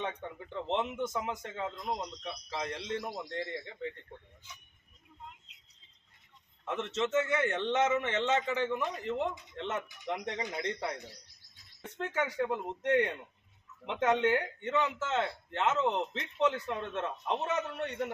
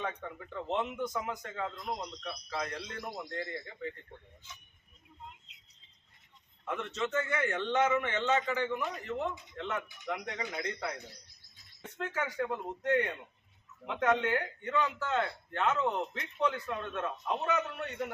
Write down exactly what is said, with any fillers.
ಆಗ್ತಾರೆ ಬಿಟ್ರೆ ಒಂದು ಸಮಸ್ಯೆಗಾದ್ರೂ ಒಂದು ಕ ಎಲ್ಲಿನೂ ಒಂದು ಏರಿಯಾಗೆ ಭೇಟಿ ಕೊಟ್ಟಿಲ್ಲ. ಅದ್ರ ಜೊತೆಗೆ ಎಲ್ಲಾರು ಎಲ್ಲಾ ಕಡೆಗೂ ಇವು ಎಲ್ಲ ದಂಧೆಗಳು ನಡೀತಾ ಇದಾವೆ. ಎಸ್ ಪಿ ಕಾನ್ಸ್ಟೇಬಲ್ ಹುದ್ದೆ ಏನು, ಮತ್ತೆ ಅಲ್ಲಿ ಇರುವಂತ ಯಾರು ಬೀಟ್ ಪೊಲೀಸ್ ಅವರು ಇದಾರ ಅವರಾದ್ರೂ ಇದನ್ನ